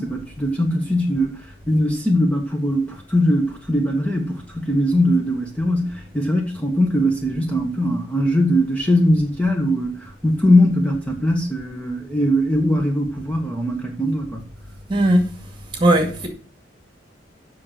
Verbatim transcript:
bah, tu deviens tout de suite une, une cible bah, pour, pour, tout, pour tous les bannerets et pour toutes les maisons de, de Westeros. Et c'est vrai que tu te rends compte que bah, c'est juste un peu un, un jeu de, de chaises musicales où, où tout le monde peut perdre sa place euh, et, et où arriver au pouvoir en un claquement de doigts, quoi. Mmh. Ouais.